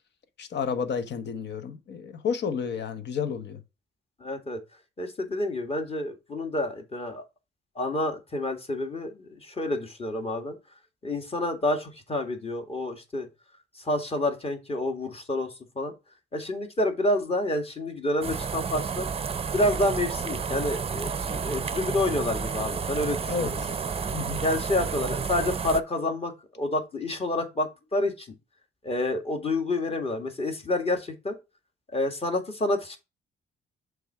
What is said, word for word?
İşte arabadayken dinliyorum. Eee, hoş oluyor yani, güzel oluyor. Evet, evet. Ya, işte, dediğim gibi bence bunun da böyle ana temel sebebi şöyle düşünüyorum abi. E, insana daha çok hitap ediyor. O, işte, saz çalarkenki o vuruşlar olsun falan. Ya, şimdikiler biraz daha, yani, şimdiki dönemde çıkan parçalar biraz daha mevsimlik. Yani, eee, şi eee, tribüne oynuyorlar gibi abi. Ben öyle düşünüyorum. Evet. Hı hı. Yani, şey yapıyorlar, yani, sadece para kazanmak odaklı, iş olarak baktıkları için, eee, o duyguyu veremiyorlar. Mesela eskiler gerçekten, eee, sanatı sanat için